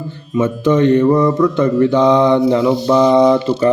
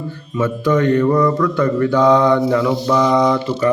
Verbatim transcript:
मत्त एव पृथग्विदा ज्ञानोबा तुका